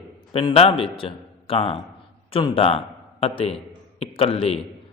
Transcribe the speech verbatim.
ਪਿੰਡਾਂ ਵਿੱਚ ਕਾਂ ਝੁੰਡਾਂ ਅਤੇ ਇਕੱਲੇ